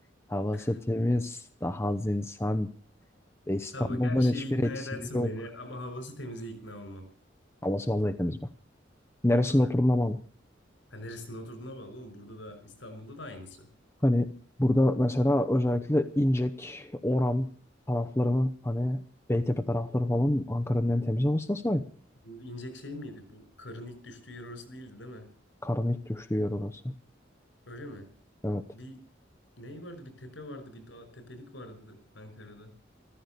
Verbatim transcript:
Havası temiz, daha az insan ve Tamam, İstanbul'dan gerçi hiçbir ikna eksik edersin beni yok. ama havası temize ikna olmam. Havası vallahi temiz bak. Neresinde Ha, oturduğuna bağlı. ha, neresinde oturduğuna bağlı oğlum. Burada da İstanbul'da da aynısı. Hani burada mesela özellikle İncek, Oran taraflarını hani Beytepe tarafları falan Ankara'nın en temiz havasına sahip. Bu inecek şey miydi? Bu karın ilk düştüğü yer orası değildi değil mi? Karın ilk düştüğü yer orası. Öyle mi? Evet. Bir ney vardı? Bir tepe vardı. Bir dağ tepelik vardı Ankara'da.